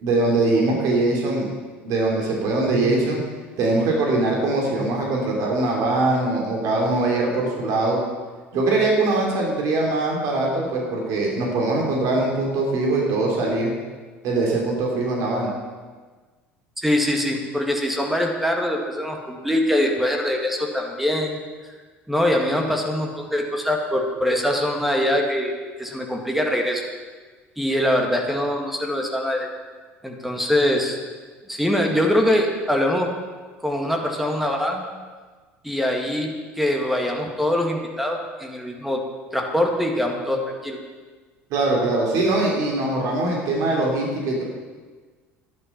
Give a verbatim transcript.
de donde dijimos que Jason, de donde se fue donde Jason, tenemos que coordinar como si vamos a contratar una van o, o cada uno va a llegar por su lado. Yo creería que una van saldría más barato, pues porque nos podemos encontrar en un punto fijo y todos salir desde ese punto fijo en la van. Sí, sí, sí, porque si son varios carros, después se nos complica y después el regreso también. No, y a mí me han pasado un montón de cosas por, por esa zona allá que, que se me complica el regreso. Y la verdad es que no, no se lo deseo a nadie. Entonces, sí, me, yo creo que hablemos con una persona en una van y ahí que vayamos todos los invitados en el mismo transporte y quedamos todos tranquilos. Claro, claro, sí, ¿no? Y, y nos ahorramos el tema de logística y todo.